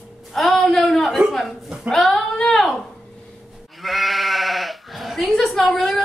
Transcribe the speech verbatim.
Oh no, not this one. Oh no! Things that smell really, really